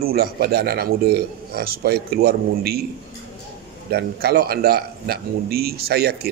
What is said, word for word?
Itulah pada anak-anak muda uh, supaya keluar mengundi, dan kalau anda nak mengundi, saya yakin